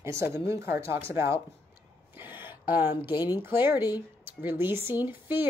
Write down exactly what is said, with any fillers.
And so the Moon card talks about um, gaining clarity, releasing fear.